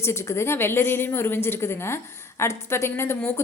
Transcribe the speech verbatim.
வச்சுட்டு இருக்குது. வெள்ளரியிலையுமே ஒரு பிஞ்சு இருக்குதுங்க. அடுத்து பார்த்தீங்கன்னா இந்த மூக்கு